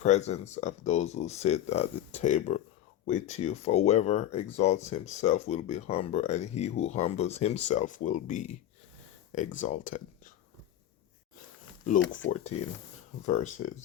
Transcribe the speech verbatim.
presence of those who sit at the table with you. For whoever exalts himself will be humbled, and he who humbles himself will be exalted. Luke fourteen, verses